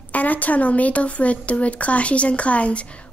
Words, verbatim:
In a tunnel made of wood, the wood clashes and clangs.